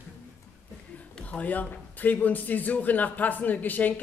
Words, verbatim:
Heuer trieb uns die Suche nach passenden Geschenken